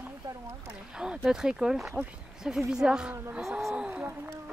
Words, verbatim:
Pas loin, quand même. Oh, notre école. Oh putain, ça fait bizarre. Ah, non mais ça ressemble plus à rien.